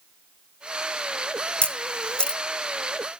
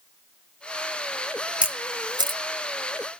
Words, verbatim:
(no speech)